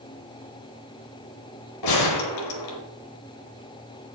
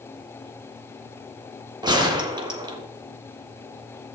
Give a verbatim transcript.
(no speech)